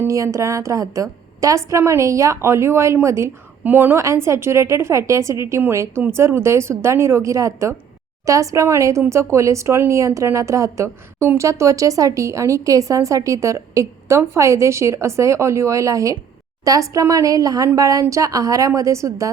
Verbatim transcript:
नियंत्रणात राहतं। त्याचप्रमाणे या ऑलिव्ह ऑइलमधील मोनो अनसॅच्युरेटेड फॅटी ॲसिडिटीमुळे तुमचं हृदयसुद्धा निरोगी राहतं। त्याचप्रमाणे तुमचं कोलेस्ट्रॉल नियंत्रणात राहतं। तुमच्या त्वचेसाठी आणि केसांसाठी तर एकदम फायदेशीर असं हे ऑलिव्ह ऑइल आहे। त्याचप्रमाणे लहान बाळांच्या आहारामध्ये सुद्धा